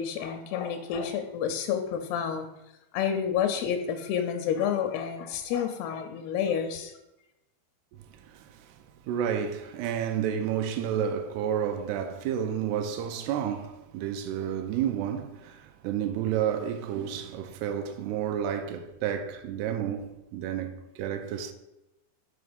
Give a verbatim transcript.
and communication was so profound. I rewatched it a few months ago and still found new layers. Right, and the emotional uh, core of that film was so strong. This uh, new one, the Nebula Echoes, uh, felt more like a tech demo than a character